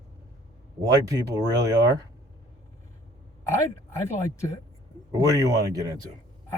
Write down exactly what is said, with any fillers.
white people really are? I'd, I'd like to... What do you want to get into?